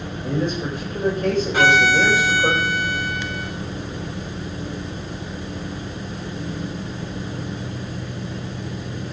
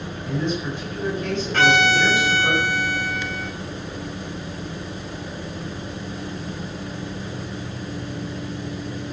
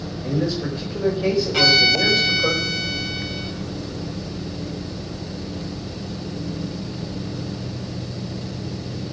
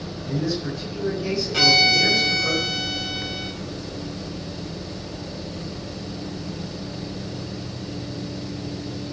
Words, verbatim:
In this particular case, it was the nearest equivalent.